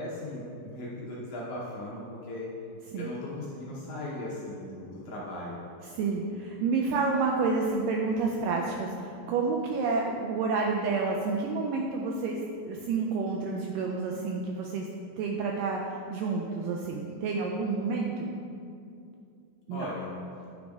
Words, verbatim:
É assim, meio que tô desabafando, porque eu Sim. não tô conseguindo sair, assim, do do trabalho. Sim. Me fala uma coisa, assim, perguntas práticas. Como que é o horário dela, assim, que momento vocês se encontram, digamos assim, que vocês têm para estar juntos, assim? Tem algum momento? Não. Olha